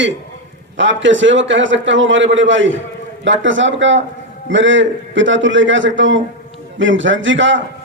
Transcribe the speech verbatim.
आपके सेवक कह सकता हूं, हमारे बड़े भाई डॉक्टर साहब का, मेरे पिता तुल्य कह सकता हूं मीम हुसैन जी का।